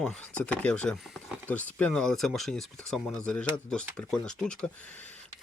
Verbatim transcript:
О, це таке вже второстепенно, але це в машині так само можна заряджати, досить прикольна штучка.